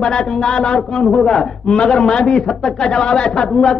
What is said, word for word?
बड़ा कंगाल और कौन होगा, मगर मैं भी सब तक का जवाब ऐसा दूंगा